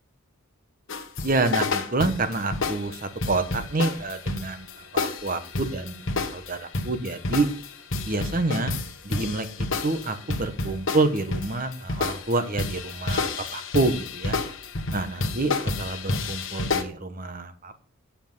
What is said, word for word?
Ya, nah kebetulan karena aku satu kota nih, eee, dengan orang tuaku dan saudaraku, jadi biasanya di Imlek itu aku berkumpul di rumah, eee, orang tua ya, di rumah papaku gitu ya. Nah, nanti setelah berkumpul di rumah pap